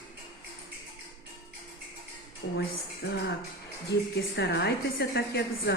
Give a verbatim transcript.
Ось так. Дітки, старайтеся так, як завжди.